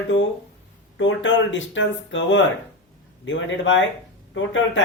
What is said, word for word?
to total distance covered divided by total time.